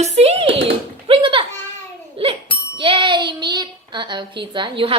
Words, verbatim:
See, bring the back. Look, yay, meat. Uh oh, pizza. You have